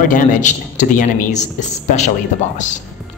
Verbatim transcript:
damaged to the enemies, especially the boss.